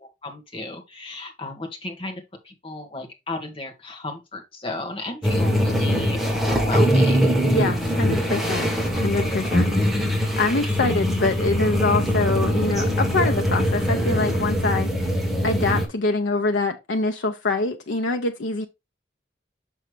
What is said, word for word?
will come to, um, which can kind of put people, like, out of their comfort zone and feel really overwhelming. Yeah, one hundred percent, one hundred percent. I'm excited, but it is also, you know, a part of the process. I feel like once I adapt to getting over that initial fright, you know, it gets easy